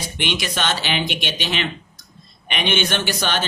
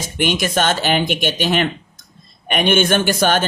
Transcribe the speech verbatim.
pen के साथ and क्या कहते हैं एन्यूरिज्म के साथ